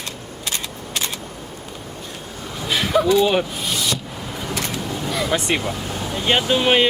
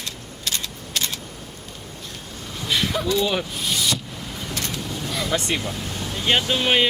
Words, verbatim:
Вот. Спасибо. Я думаю...